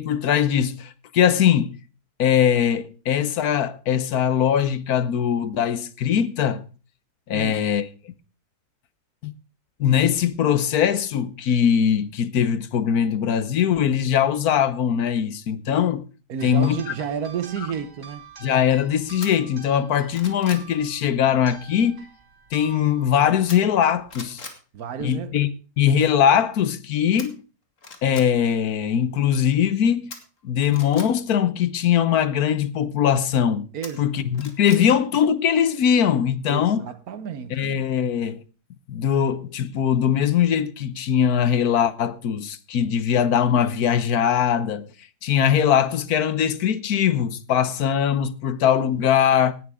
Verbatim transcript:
por trás disso? Porque assim, é, essa essa lógica do, da escrita, é, nesse processo que, que teve o descobrimento do Brasil, eles já usavam, né, isso. Então, Ele tem já, muito, já era desse jeito, né? já era desse jeito. Então, a partir do momento que eles chegaram aqui, tem vários relatos. Vários, E, né? tem- e relatos que, é, inclusive, demonstram que tinha uma grande população, Ex- porque escreviam tudo que eles viam. Então, exatamente. é, do, tipo, do mesmo jeito que tinha relatos que devia dar uma viajada, tinha relatos que eram descritivos. Passamos por tal lugar,